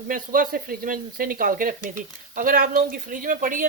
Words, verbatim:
मैं सुबह से फ्रिज में से निकाल के रखनी थी। अगर आप लोगों की फ्रिज में पड़ी है